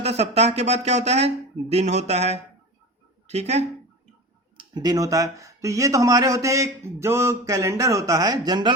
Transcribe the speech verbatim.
तो सप्ताह के बाद क्या होता है, दिन होता है, ठीक है, दिन होता है। तो ये तो हमारे होते हैं एक जो कैलेंडर होता है जनरल